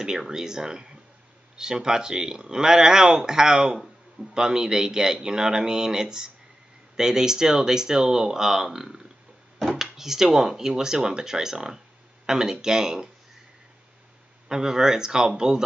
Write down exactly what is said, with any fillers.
to be a reason. Shinpachi, no matter how how bummy they get, you know what I mean? It's they they still they still um he still won't he will still won't betray someone. I'm in a gang. However, it's called Bulldog.